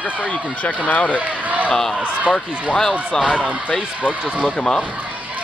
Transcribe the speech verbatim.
You can check him out at uh, Sparky's Wild Side on Facebook. Just look him up.